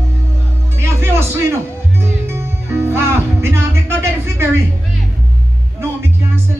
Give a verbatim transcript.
Me have to hustle, you know. Uh, me not get no dead for berry. No, me can't sell